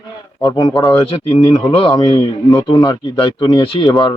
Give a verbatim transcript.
অর্পণ করা হয়েছে। তিন দিন হলো আমি নতুন আর কি দায়িত্ব নিয়েছি। এবার